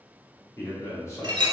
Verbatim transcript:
he had been such